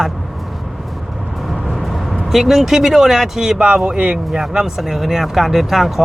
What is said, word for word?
อีกหนึ่งคลิปวิดีโอนะที่บาโวเองอยากนำเสนอเนี่ยการเดินทางของ